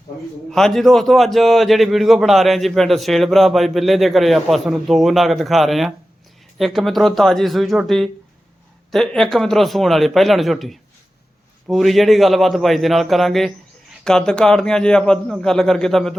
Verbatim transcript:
ਹਾਂਜੀ ਦੋਸਤੋ, ਅੱਜ ਜਿਹੜੀ ਵੀਡੀਓ ਬਣਾ ਰਹੇ ਹਾਂ ਜੀ ਪਿੰਡ ਸੇਲਬਰਾ ਬਾਈ ਬਿੱਲੇ ਦੇ ਘਰੇ ਆਪਾਂ ਤੁਹਾਨੂੰ ਦੋ ਨਗ ਦਿਖਾ ਰਹੇ ਹਾਂ। ਇੱਕ ਮਿੱਤਰੋ ਤਾਜ਼ੀ ਸੂਈ ਝੋਟੀ ਤੇ ਇੱਕ ਮਿੱਤਰੋ ਸੂਣ ਵਾਲੀ ਪਹਿਲਣ ਝੋਟੀ। ਪੂਰੀ ਜਿਹੜੀ ਗੱਲਬਾਤ ਬਾਈ ਦੇ ਨਾਲ ਕਰਾਂਗੇ। ਕੱਦ ਕਾਠ ਦੀਆਂ ਜੇ ਆਪਾਂ ਗੱਲ ਕਰਕੇ ਤਾਂ ਮਿੱਤਰੋ